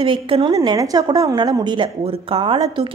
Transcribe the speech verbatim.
வைக்கணும்னு நினச்சா கூட அவங்களால முடியல. ஒரு காலை தூக்கி